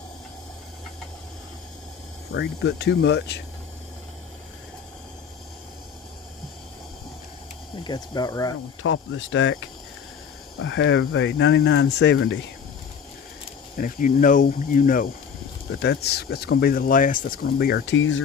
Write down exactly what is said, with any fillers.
Afraid to put too much. I think that's about right. On the top of the stack, I have a ninety-nine seventy, and if you know, you know. But that's that's going to be the last. That's going to be our teaser.